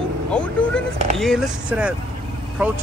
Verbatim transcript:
Old dude in this? Yeah, listen to that Pro